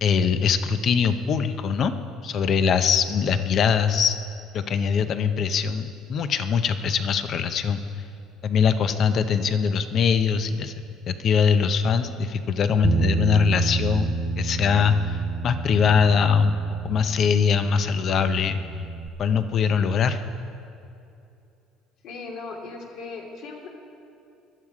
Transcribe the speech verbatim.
el escrutinio público, ¿no? Sobre las, las miradas, lo que añadió también presión, mucha, mucha presión a su relación. También la constante atención de los medios y las expectativas de los fans dificultaron mantener una relación que sea más privada, un poco más seria, más saludable, lo cual no pudieron lograr. Sí, no, y es que siempre